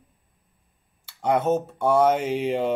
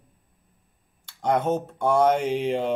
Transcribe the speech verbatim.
I hope I... Uh